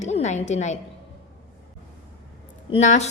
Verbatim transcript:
nineteen ninety-nine. National